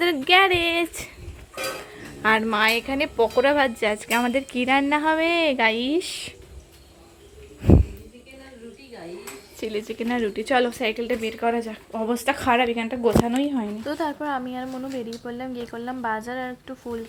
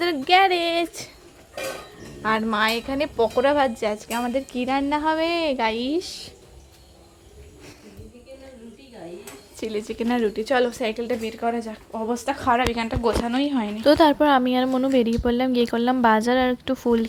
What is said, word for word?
আমাদের গ্যারেজ। আর মা এখানে পকোড়া ভাজছে। আজকে আমাদের কি রান্না হবে গাইস? চিলি চিকেন আর রুটি। চলো সাইকেলটা বের করা যাক, অবস্থা খারাপ, এখানটা গোছানোই হয়নি। তো তারপর আমি আর মনু বেরিয়ে পড়লাম, গিয়ে করলাম বাজার আর একটু ফুল